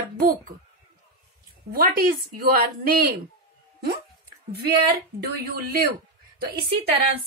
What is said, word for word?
book? What is your name? hmm? Where do you live? तो इसी तरह